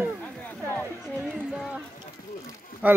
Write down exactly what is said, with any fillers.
Che lindo.